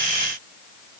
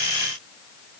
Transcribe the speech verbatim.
(no speech)